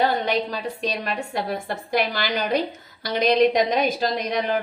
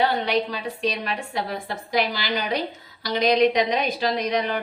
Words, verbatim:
ಒಂದು ಲೈಕ್ ಮಾಡಿ ಶೇರ್ ಮಾಡಿ ಸಬ್ಸ್ಕ್ರೈಬ್ ಮಾಡಿ ನೋಡಿ. ಅಂಗಡಿಯಲ್ಲಿ ತಂದ್ರೆ ಇಷ್ಟೊಂದು ಇರಲ್ಲ ನೋಡಿ.